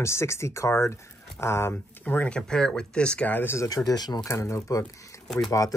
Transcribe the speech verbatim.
sixty card. Um, and we're going to compare it with this guy. This is a traditional kind of notebook where we bought this.